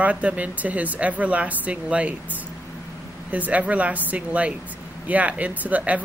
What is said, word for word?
brought them into his everlasting light. His everlasting light. Yeah, into the ever